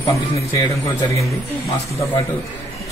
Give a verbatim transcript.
పంపిణీ చేయడం కూడా జరిగింది. మాస్కులతో పాటు